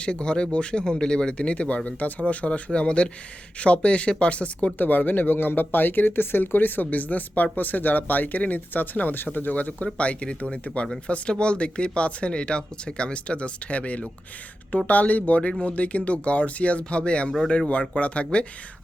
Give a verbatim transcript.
সে ঘরে বসে হোম ডেলিভারিতে নিতে পারবেন। তাছাড়াও সরাসরি আমাদের শপে এসে পারচেস করতে পারবেন এবং আমরা পাইকারিতে সেল করি। সো বিজনেস পারপাসে যারা পাইকারি নিতে চাচ্ছেন আমাদের সাথে যোগাযোগ করে পাইকারিতেও নিতে পারবেন। ফার্স্ট অফ অল দেখতেই পাচ্ছেন এটা হচ্ছে কামিজটা, just have a look. Totally বডির মধ্যে কিন্তু গর্জিয়াসভাবে এমব্রয়ডারি ওয়ার্ক করা থাকবে।